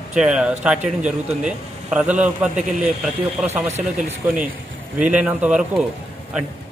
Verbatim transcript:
Start చేయడం జరుగుతుంది. ప్రజల వద్దకు వెళ్ళి ప్రతి ఒక్కరు సమస్యలు తెలుసుకొని వీలైనంత వరకు